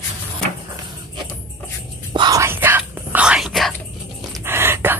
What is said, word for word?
Oh my god, oh my god.